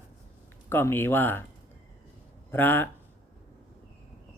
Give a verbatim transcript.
ก็มีว่าพระ